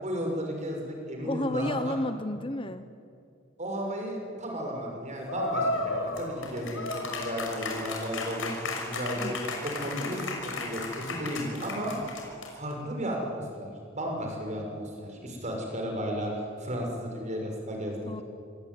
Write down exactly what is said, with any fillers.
O yolları gezdik. Eminim o havayı alamadın değil mi? O havayı tam alamadım. Yani bambaşka bir hava. Tabii ki gezdik. Ama farklı bir atmosfer. Bambaşka bir atmosfer. Üstü açık arabayla Fransız Rivierası'na gezdik.